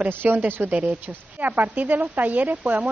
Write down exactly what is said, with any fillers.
expresión de sus derechos. A partir de los talleres podamos